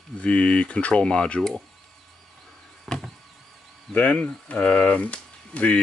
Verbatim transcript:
the control module. Then um, the